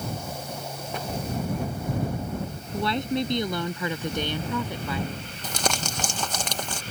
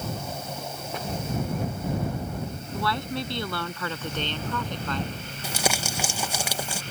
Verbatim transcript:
The wife may be alone part of the day and profit by it.